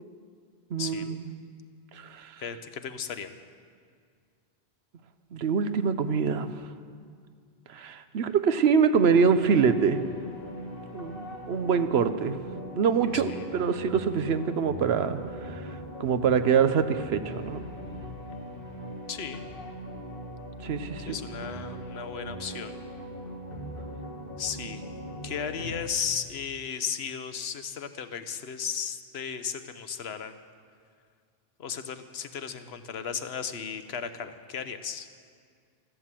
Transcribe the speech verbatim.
Sí. Mm, ¿Qué, qué te gustaría? de última comida. Yo creo que sí me comería un filete, un buen corte. No mucho, Sí. pero sí lo suficiente como para, como para quedar satisfecho, ¿no? Sí, Sí, sí, sí. es una, una buena opción. Sí. ¿Qué harías eh, si dos extraterrestres te, se te mostraran o se te- si te los encontraras así cara a cara? ¿Qué harías?